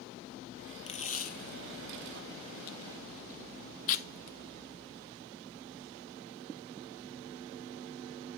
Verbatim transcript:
(no speech)